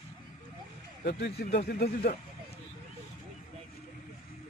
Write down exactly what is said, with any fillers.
তুই সিদ্ধ সিদ্ধ সিদ্ধ